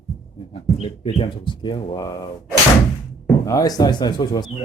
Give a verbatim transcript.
네, 이렇게 한번 접을게요. 와우. 나이스, 나이스, 나이스. 소리 좋았어.